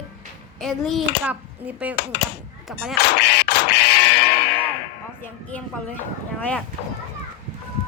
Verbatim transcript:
เอลลี่กับนี่ไปกับกับอันเนี้ยเอาเสียงเกมก่อนเลยอย่างไรอ่ะ